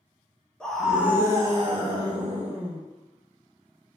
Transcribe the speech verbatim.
(no speech)